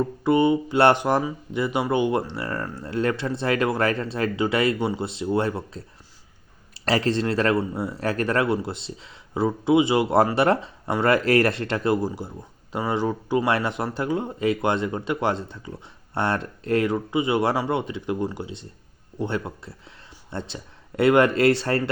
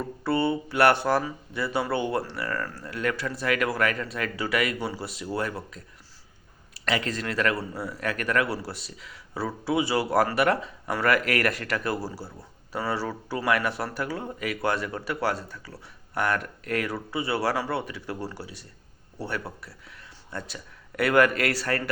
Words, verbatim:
Two plus one যেহেতু আমরা left hand side এবং রাইট হ্যান্ড সাইড দুটাই গুণ করছি, উভয় পক্ষে একই জিনিস দ্বারা গুণ একই দ্বারা গুণ করছি। রুট টু যোগ ওয়ান দ্বারা আমরা এই রাশিটাকেও গুণ করব, তোমরা রুট টু মাইনাস ওয়ান থাকলো, এই কোয়াজে করতে কোয়াজে থাকলো, আর এই রুট টু যোগ ওয়ান আমরা অতিরিক্ত গুণ করেছি উভয় পক্ষে। আচ্ছা, এইবার এই সাইনটা